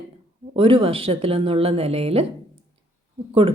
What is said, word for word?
ഒരു വർഷത്തിലെന്നുള്ള നിലയിൽ കൊടുക്കും.